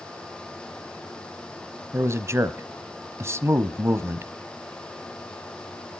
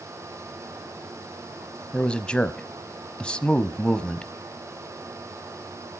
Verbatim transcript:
There was a jerk, a smooth movement.